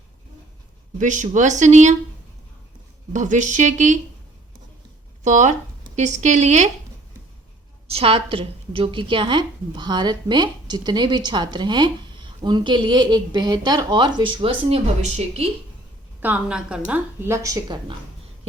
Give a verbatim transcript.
विश्वसनीय भविष्य की, फॉर किसके लिए, छात्र, जो कि क्या है, भारत में जितने भी छात्र हैं उनके लिए एक बेहतर और विश्वसनीय भविष्य की कामना करना, लक्ष्य करना।